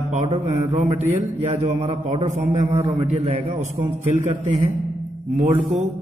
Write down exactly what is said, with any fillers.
Powder raw material या जो हमारा पाउडर फॉर्म में हमारा रॉ मटेरियल रहेगा उसको हम फिल करते हैं। मोल्ड को